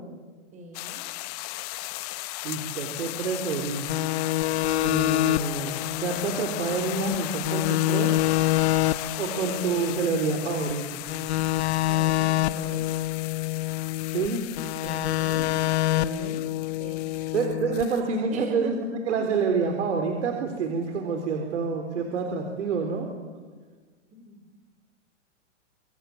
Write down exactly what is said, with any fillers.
E. Listo, ¿qué prefieres? ¿Gato atrapada en una mesa con tu o con tu celebridad favorita? ¿Sí? De, de, de por sí muchas veces de que la celebridad favorita pues tienes como cierto, cierto atractivo, ¿no?